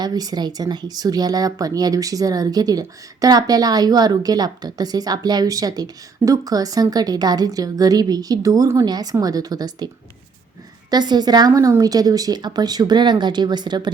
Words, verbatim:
विसरायचं नाही. सूर्याला आपण या दिवशी जर अर्घ्य दिलं तर आपल्याला आयु आरोग्य लाभतं. तसेच आपल्या आयुष्यातील दुःख, संकटे, दारिद्र्य, गरिबी ही दूर होण्यास मदत होत असते. तसेच रामनवमीच्या दिवशी आपण शुभ्र रंगाचे वस्त्र